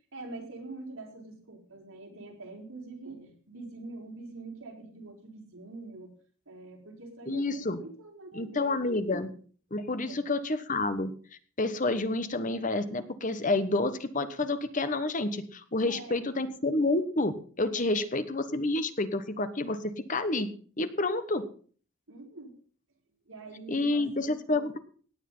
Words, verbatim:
É, mas tem muito dessas desculpas, né? E tem até, inclusive, vizinho, um vizinho que agride o outro vizinho, é, por questões Isso. muito Então, naturais, amiga, assim. é por isso que eu te falo. Pessoas ruins também envelhecem, não é porque é idoso que pode fazer o que quer, não, gente. O É, respeito tem que ser mútuo. Eu te respeito, você me respeita. Eu fico aqui, você fica ali. E pronto. uhum. E aí, E deixa eu te nossa, perguntar.